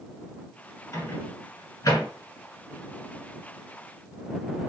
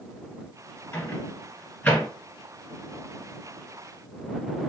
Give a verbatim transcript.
(no speech)